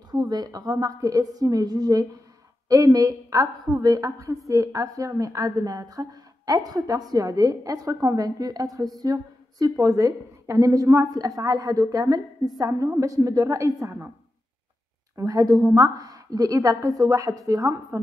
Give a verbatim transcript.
trouver, remarquer, estimer, juger, aimer, approuver, apprécier, affirmer, admettre, être persuadé, être convaincu, être sûr, supposé. يعني مجموعة الأفعال هادو كامل نستعملوهم باش نمدو الرأي تاعنا، وهادو هما اللي إذا لقيتو واحد فيهم